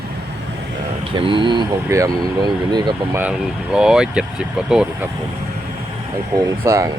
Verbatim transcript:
เข็มหกเหลี่ยมลงอยู่นี่ก็ประมาณร้อยเจ็ดสิบกว่าต้นครับผมทั้งโครงสร้าง